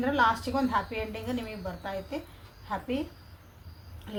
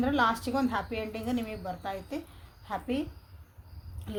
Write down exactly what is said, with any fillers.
ಅಂದರೆ ಲಾಸ್ಟಿಗೆ ಒಂದು ಹ್ಯಾಪಿ ಎಂಡಿಂಗ್ ನಿಮಗೆ ಬರ್ತಾ ಐತಿ. ಹ್ಯಾಪಿ